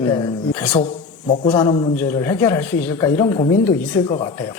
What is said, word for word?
음. 계속 먹고 사는 문제를 해결할 수 있을까 이런 고민도 있을 것 같아요.